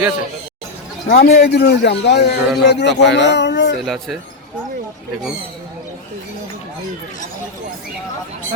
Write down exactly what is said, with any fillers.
ঠিক আছে, আমি এই দুটো নিলাম। সেল আছে দেখুন।